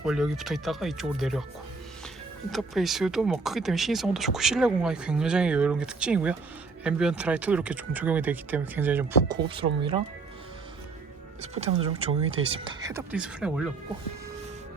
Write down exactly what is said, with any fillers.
원래 여기 붙어있다가 이쪽으로 내려왔고, 인터페이스도 뭐 크기 때문에 시인성도 좋고 실내 공간이 굉장히 여유로운 게 특징이고요. 앰비언트 라이트도 이렇게 좀 적용이 되기 때문에 굉장히 좀 고급스러움이랑 스포티함도 좀 적용이 되어 있습니다. 헤드업 디스플레이 원래 없고